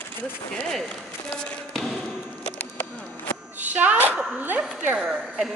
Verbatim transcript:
Looks good. Oh. Shoplifter. And